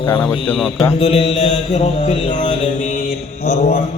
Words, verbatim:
കാണാൻ പറ്റുമോ നോക്കാം.